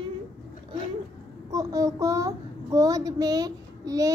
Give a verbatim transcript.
को, को गोद में ले